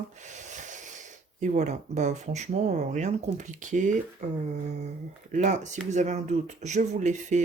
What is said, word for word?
Et voilà, bah franchement, euh, rien de compliqué. Euh, là, si vous avez un doute, je vous l'ai fait